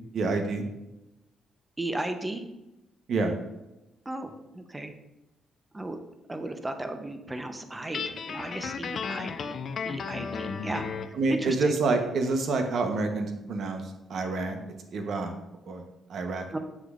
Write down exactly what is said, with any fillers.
E-I-D. E I D? Yeah. Oh, okay. I would I would have thought that would be pronounced "ide." No, I guess E I E I D. Yeah, I mean, is this interesting. like is this like how Americans pronounce Iran? It's Iran or Iraq.